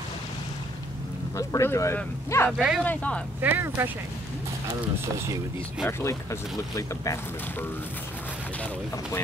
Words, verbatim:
That's pretty really good. good. Yeah, yeah, very what I thought. Very refreshing. I don't associate with these people. Actually, because it looks like the back of his bird. Get that away from me.